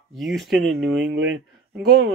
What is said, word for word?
Houston and New England. I'm going with